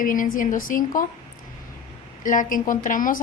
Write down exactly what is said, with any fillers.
vienen siendo cinco. La que encontramos